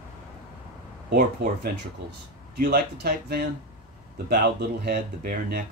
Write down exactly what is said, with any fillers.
or poor ventricles. Do you like the type, Van? The bowed little head, the bare neck,